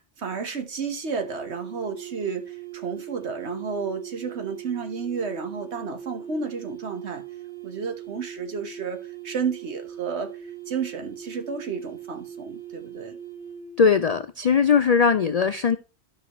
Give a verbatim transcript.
反而是机械的，然后去重复的，然后其实可能听上音乐，然后大脑放空的这种状态，我觉得同时就是身体和精神其实都是一种放松，对不对？对的，其实就是让你的身